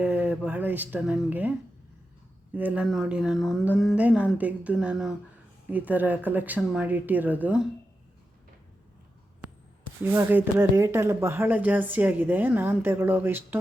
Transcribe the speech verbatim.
ಬಹಳ ಇಷ್ಟ ನನಗೆ. ಇದೆಲ್ಲ ನೋಡಿ ನಾನು ಒಂದೊಂದೇ ನಾನು ತೆಗೆದು ನಾನು ಈ ಥರ ಕಲೆಕ್ಷನ್ ಮಾಡಿ ಇಟ್ಟಿರೋದು. ಇವಾಗ ಈ ಥರ ರೇಟೆಲ್ಲ ಬಹಳ ಜಾಸ್ತಿ ಆಗಿದೆ. ನಾನು ತಗೊಳ್ಳುವಾಗ ಇಷ್ಟೊಂದು